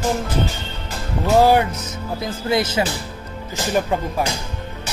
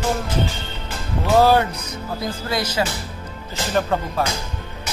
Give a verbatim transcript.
Words of inspiration to Srila Prabhupada.